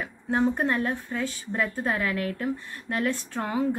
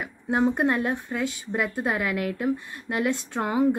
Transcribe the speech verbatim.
നമുക്ക് നല്ല fresh breath തരാനായിട്ടും നല്ല സ്ട്രോങ്